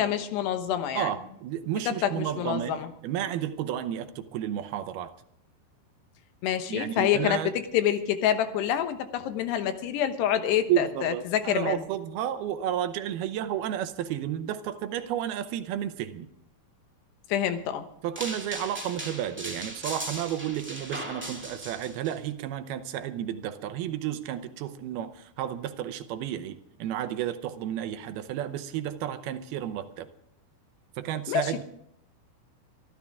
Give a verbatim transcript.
مش منظمة يعني. اه مش مش منظمة. منظمة ما عندي القدرة اني اكتب كل المحاضرات. ماشي يعني فهي كانت بتكتب الكتابة كلها وانت بتاخد منها الماتيريال تقعد ايه تذاكر منها. انا اخذها واراجع لها اياها وانا استفيد من الدفتر تبعتها وانا افيدها من فهمي. فهمت اه. فكنا زي علاقة متبادلة يعني. بصراحة ما بقول لك انه بس انا كنت اساعدها، لا هي كمان كانت تساعدني بالدفتر. هي بجوز كانت تشوف انه هذا الدفتر اشي طبيعي انه عادي قادر تاخذه من اي حدا، فلا بس هي دفترها كان كثير مرتب فكانت تساعد.